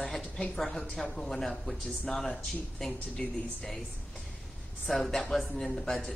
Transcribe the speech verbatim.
I had to pay for a hotel going up, which is not a cheap thing to do these days. So that wasn't in the budget